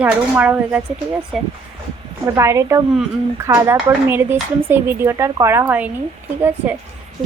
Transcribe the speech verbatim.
ঝাড়ু মারা হয়ে গেছে, ঠিক আছে। বাইরেটা খাওয়া দাওয়ার পর মেরে দিয়েছিলাম, সেই ভিডিওটা আর করা হয়নি, ঠিক আছে।